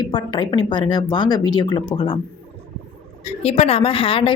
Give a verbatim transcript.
கண்டிப்பாக ட்ரை பண்ணி பாருங்கள். வாங்க வீடியோக்குள்ளே போகலாம். இப்போ நாம் ஹேண்ட்